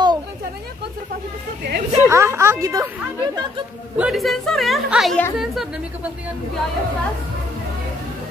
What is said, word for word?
Oh. Rencananya konservasi pesut ya? Ah, ah gitu. Ah, dia takut boleh disensor ya? Ah iya. Sensor demi kepentingan biaya tas.